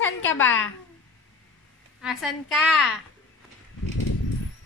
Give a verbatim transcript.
Asan ka ba? Asan ka?